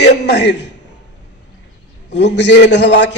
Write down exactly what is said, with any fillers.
የማይል ብዙውን ጊዜ ለሰባኪ